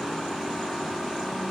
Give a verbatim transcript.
(no speech)